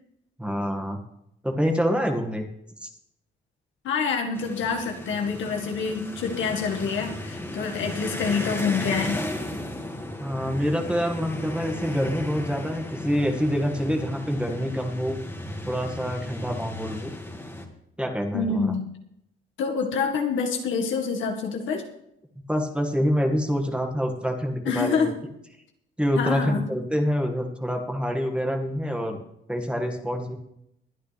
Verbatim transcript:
हाँ, तो कहीं चलना है घूमने? हाँ यार, मतलब जा सकते हैं, अभी तो वैसे भी छुट्टियां चल रही है, तो एटलीस्ट कहीं तो घूम के आए। हाँ, मेरा तो यार मन कर रहा है, जैसे गर्मी बहुत ज्यादा है, किसी ऐसी जगह चले जहाँ पे गर्मी कम हो, थोड़ा सा ठंडा माहौल हो। क्या कहना है तुम्हारा? हम्म। तो उत्तराखंड बेस्ट प्लेस है उस हिसाब से तो फिर। बस बस यही मैं भी सोच रहा था उत्तराखंड के बारे में, कि कि हाँ उत्तराखंड हाँ। चलते हैं, उधर थोड़ा पहाड़ी वगैरह भी है और कई सारे स्पॉट्स भी।